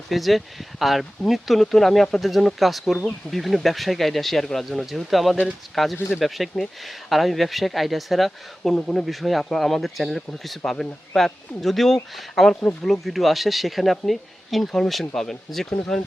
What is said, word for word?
পেজে। আর নিত্য নতুন আমি আপনাদের জন্য কাজ করব, বিভিন্ন ব্যবসায়িক আইডিয়া শেয়ার করার জন্য, যেহেতু আমাদের কাজই হয়েছে ব্যবসায়িক নিয়ে। আর আমি ব্যবসায়িক আইডিয়া ছাড়া অন্য কোনো বিষয়ে আপনার আমাদের চ্যানেলে কোনো কিছু পাবেন না। বা যদিও আমার কোনো ব্লগ ভিডিও আসে সেখানে আপনি ইনফরমেশন পাবেন, যে কোনো ধরনের